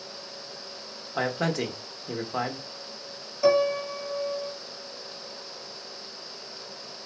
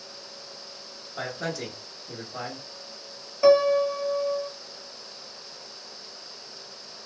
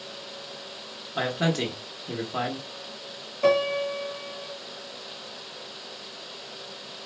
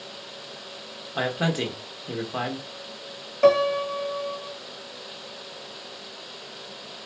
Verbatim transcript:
"I have plenty," he replied.